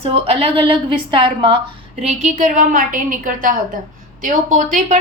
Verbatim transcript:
અલગ અલગ વિસ્તારમાં રેકી કરવા માટે નીકળતા હતા. તેઓ પોતે પણ